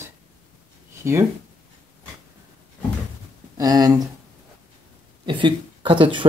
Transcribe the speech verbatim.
here, and if you cut a thread